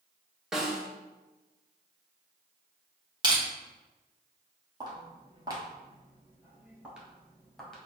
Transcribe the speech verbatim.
(no speech)